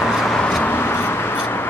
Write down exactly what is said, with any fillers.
(no speech)